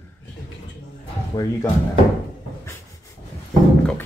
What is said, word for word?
Where are you going now?